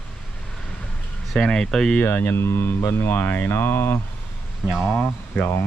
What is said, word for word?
Xe này tuy nhìn bên ngoài nó nhỏ gọn